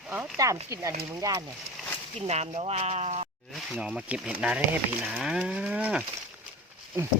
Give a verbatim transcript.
อ๋อจ้ามกินอันนี้มึงย่านเนี่ยกินน้ำแล้วว่าพี่น้องมาเก็บเห็ดนาเร่พี่นะ